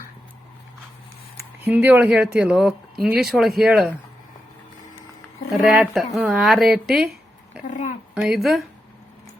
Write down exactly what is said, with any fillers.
ಹಿಂದಿ ಒಳಗೆ ಹೇಳ್ತೀಯಲ್ಲೋ, ಇಂಗ್ಲಿಷ್ ಒಳಗೆ ಹೇಳ. ರ್ಯಾಟ್. R A T. ಇದು